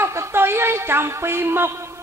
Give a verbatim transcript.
cái tôi ấy chồng pi mộc